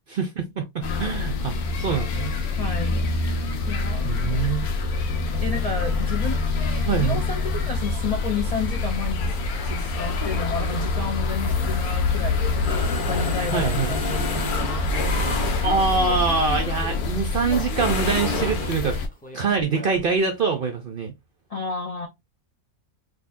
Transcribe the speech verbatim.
あ、そうなんですね。はい。え、なんか自分、はい、利用されてる時はそのスマホに、さんじかん毎日使ってるのも、時間を無駄にするなくらいで、はいはい、ああ、いや、に、さんじかん無駄にしてるっていうのがかなりでかい害だとは思いますね。ああ。